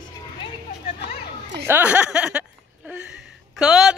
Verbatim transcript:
खोद